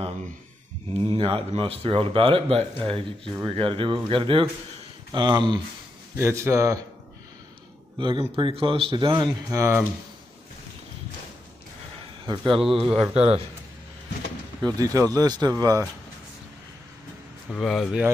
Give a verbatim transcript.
Um, not the most thrilled about it, but uh, we got to do what we got to do. Um, it's uh, looking pretty close to done. Um, I've got a little, I've got a real detailed list of, uh, of uh, the